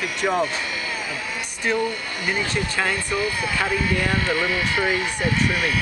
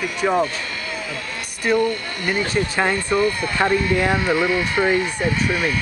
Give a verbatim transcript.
Good job. A Stihl miniature chainsaw for cutting down the little trees and trimming.